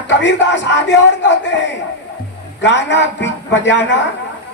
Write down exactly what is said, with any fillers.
कबीरदास आगे और कहते हैं, गाना बजाना